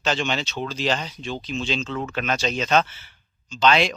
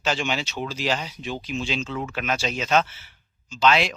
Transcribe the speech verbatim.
जो मैंने छोड़ दिया है, जो कि मुझे इंक्लूड करना चाहिए था। बाय